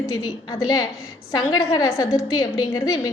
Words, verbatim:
திதி. அதில் சங்கடகர சதுர்த்தி அப்படிங்கிறது